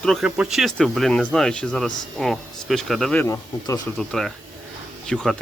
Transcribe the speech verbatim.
Трохи почистив, блін, не знаю, чи зараз... О, спичка де видно, не то, що тут треба тюхати.